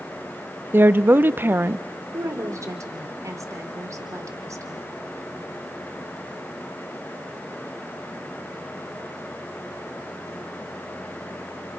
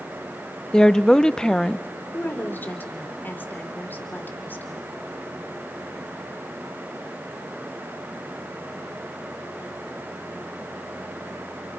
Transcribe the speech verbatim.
They are devoted parents. Who are those gentlemen? asked Danvers of Monte Cristo.